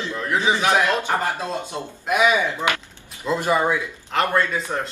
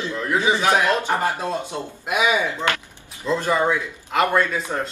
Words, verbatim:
Bro, you're just not culture. I'm about to throw up so fast, bro. What was y'all rated? I rate this a